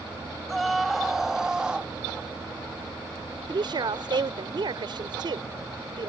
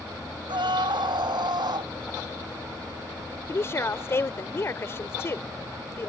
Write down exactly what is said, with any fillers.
Pretty sure I'll stay with them. We are Christians too.